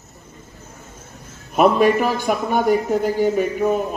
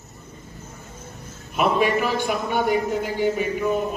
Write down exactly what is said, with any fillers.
हम मेट्रो एक सपना देखते थे कि मेट्रो